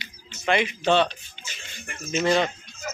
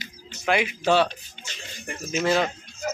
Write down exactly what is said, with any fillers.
price the the